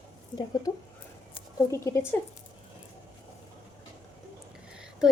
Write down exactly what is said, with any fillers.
দেখো তো তো কি কেটেছে।